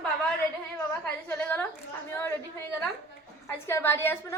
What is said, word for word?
বাবা রেডি হয়ে বাবা কাজে চলে গেল, আমিও রেডি হয়ে গেলাম। আজকে আর বাড়ি আসবো না।